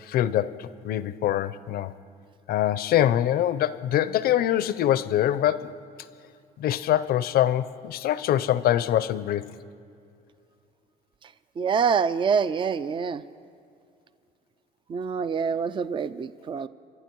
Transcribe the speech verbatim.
feel that way before, you know. Uh, same, you know, the, the, the curiosity was there, but the structure, some structure sometimes wasn't great. Yeah, yeah, yeah, yeah. No, yeah, it was a very big problem.